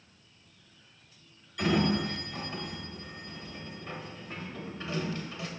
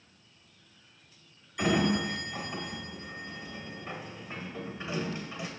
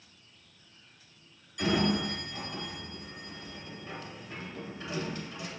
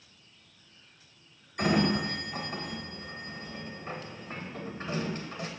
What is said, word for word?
(no speech)